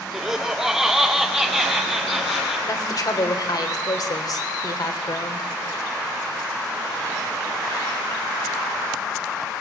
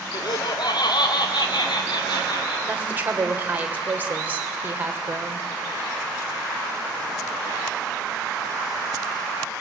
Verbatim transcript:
That's the trouble with high explosives, he half groaned.